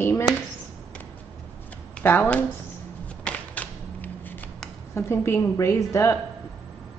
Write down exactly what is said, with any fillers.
payments, balance, something being raised up,